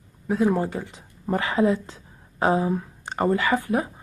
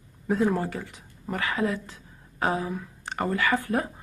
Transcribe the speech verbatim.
مثل ما قلت مرحلة أو الحفلة